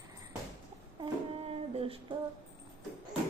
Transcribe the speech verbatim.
दुष्ट